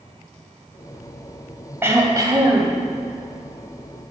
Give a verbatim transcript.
(no speech)